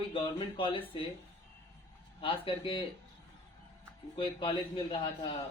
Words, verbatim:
government college से खास करके उनको एक कॉलेज मिल रहा था